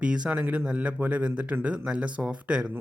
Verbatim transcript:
പീസാണെങ്കിലും നല്ല പോലെ വെന്തിട്ടുണ്ട്. നല്ല സോഫ്റ്റ് ആയിരുന്നു.